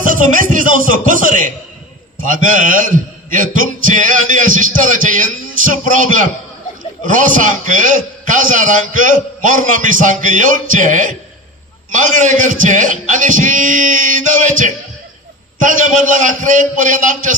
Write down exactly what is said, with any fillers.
मेस्त्रीजावन so कसो रे father हे तुमचे आणि या सिस्टराचे यांचं प्रॉब्लेम रोसांक काजारांक मोरनामिसांक येवचे मागणे करचे आणि शी दवेचे ताच्या बदला अकरा पर्यंत आमच्या